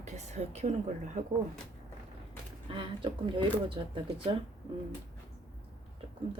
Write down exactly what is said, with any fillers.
이렇게 해서 키우는 걸로 하고, 아 조금 여유로워졌다, 그죠? 음, 조금 더